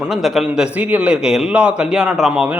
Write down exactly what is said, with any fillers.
இந்த கல் இந்த சீரியலில் இருக்க எல்லா கல்யாண ட்ராமாவையும்